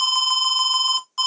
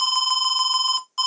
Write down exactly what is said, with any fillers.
(no speech)